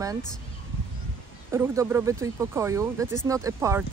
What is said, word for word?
Ruch dobrobytu i pokoju. That is not a party.